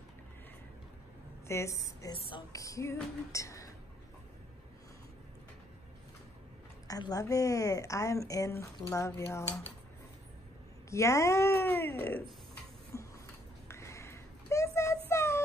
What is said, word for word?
This is so cute. I love it. I am in love, y'all. Yes.